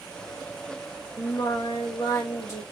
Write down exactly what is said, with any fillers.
My one